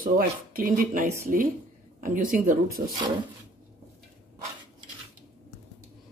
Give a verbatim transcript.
So I've cleaned it nicely. I'm using the roots also.